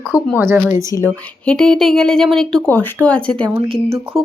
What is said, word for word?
খুব মজা হয়েছিল। হেঁটে হেঁটে গেলে যেমন একটু কষ্ট আছে তেমন কিন্তু খুব